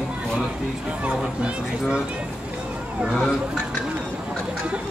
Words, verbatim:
Quality before, good. Good.